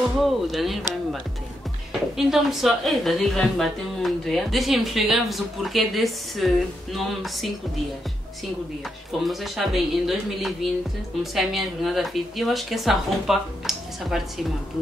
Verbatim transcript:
Oh, Danilo vai me bater. Então pessoal, ei, Danilo vai me bater muito, é? Deixem-me explicar-vos o porquê desse nome cinco dias. cinco dias. Como vocês sabem, em dois mil e vinte comecei a minha jornada fit e eu acho que essa roupa, essa parte de cima,